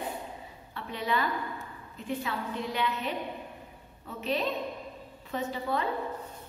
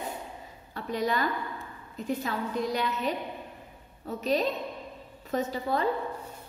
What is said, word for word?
आपल्याला इथे साऊंड दिलेले आहेत. Okay, first of all